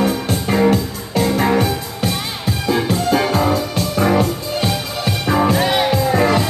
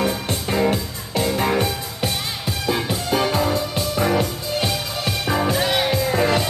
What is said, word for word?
(no speech)